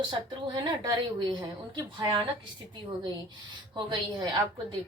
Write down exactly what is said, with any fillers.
शत्रु है ना डरे हुए हैं, उनकी भयानक स्थिति हो गई हो गई है आपको देख